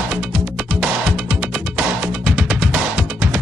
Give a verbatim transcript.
(no speech)